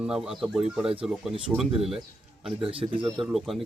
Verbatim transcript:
आता बळी पडायचं लोकांनी सोडून दिलेलं आहे आणि दहशतीचा तर लोकांनी